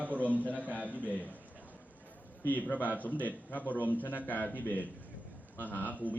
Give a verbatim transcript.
พระบรมชนกาธิเบศรที่พระบาทสมเด็จพระบรมชนกาธิเบศรมหาภูมิ